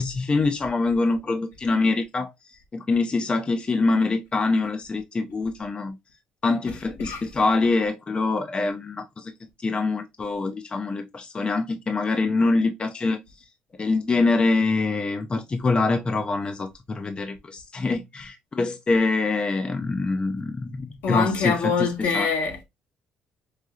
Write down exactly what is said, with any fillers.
questi film, diciamo, vengono prodotti in America e quindi si sa che i film americani o le serie T V hanno tanti effetti speciali e quello è una cosa che attira molto, diciamo, le persone, anche che magari non gli piace il genere in particolare, però vanno esatto per vedere queste, queste mm, O grossi anche a effetti speciali. volte